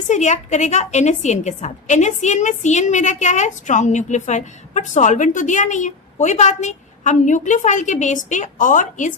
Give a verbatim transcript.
से रिएक्ट करेगा N H C N के साथ। एन एच सी एन में सी एन मेरा क्या है, स्ट्रॉन्ग न्यूक्लियोफाइल, बट सॉल्वेंट तो दिया नहीं है, कोई बात नहीं, हम न्यूक्लियोफाइल के बेस पे और इस